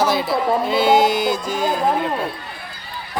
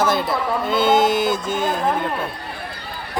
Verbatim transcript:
এই যে হেলিকপ্টার